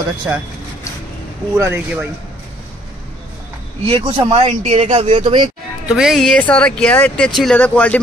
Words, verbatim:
बहुत अच्छा है पूरा। देखिए भाई ये कुछ हमारा इंटीरियर का व्यू है। तो भैया तो भैया ये सारा क्या है, इतनी अच्छी लेदर क्वालिटी